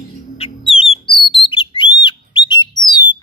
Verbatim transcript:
(no speech)